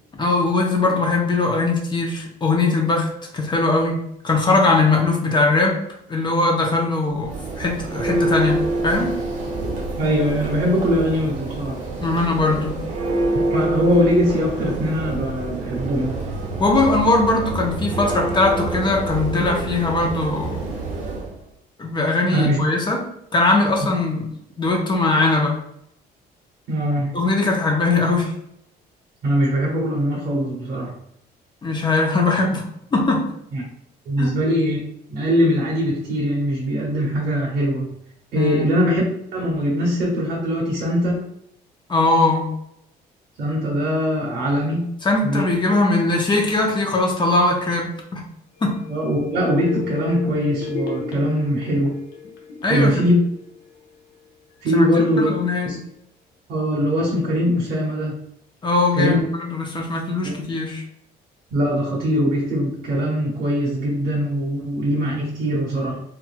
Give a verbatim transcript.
اه ويجز برضه بحب له أغاني كتير. أغنية البخت كانت حلوة أوي، كان خرج عن المألوف بتاع الراب اللي هو دخله في حتة حتة تانية، فاهم؟ ايوه انا بحب كل اغانيه ويجز بصراحه. أنا برضه. هو وليجاسي اكتر اتنين انا بحبهم. وأبو الأنوار برضه كان في فترة بتاعته كده كان طلع فيها برضه بأغاني ايوه. كويسة، كان عامل أصلا دويتو مع عنبة. اه الأغنية دي كانت عجباني أوي. انا مش بحب ابو الانوار خالص بصراحه. مش عارف أنا بحبه. يعني بالنسبه لي اقل من العادي بكتير، يعني مش بيقدم حاجه حلوه. إيه اللي انا مم. بحبه فعلاً وما جبناش سيرته لحد دلوقتي؟ سانتا. اه سانتا ده عالمي. سانتا بيجيبها من لا شيء كده تلاقيه خلاص طلع لك راب. و- لا وبيكتب كلام كويس وكلام حلو. ايوه وفي في سمعت له برضه كل الواد اغنية. اس- اه اللي هو اسمه كريم أسامة ده. اه جامد كريم. برضه بس ما سمعتلوش كتير. لا ده خطير وبيكتب كلام كويس جدا وليه معاني كتير بصراحة.